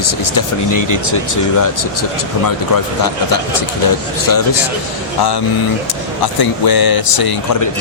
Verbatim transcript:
It's, it's definitely needed to to, uh, to to to promote the growth of that of that particular service. Um, I think we're seeing quite a bit of